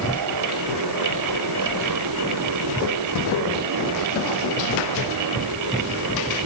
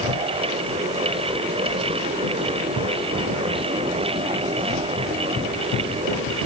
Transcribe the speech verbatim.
(no speech)